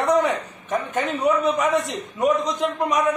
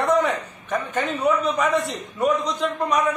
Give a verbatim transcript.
కని రోడ్డు మీద పాడేసి నోటుకు వచ్చినప్పుడు మాట్లాడ